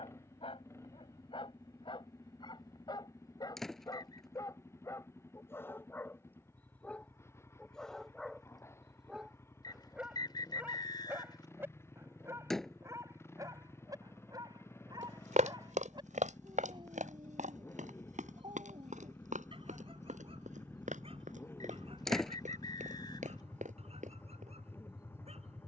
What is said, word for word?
(no speech)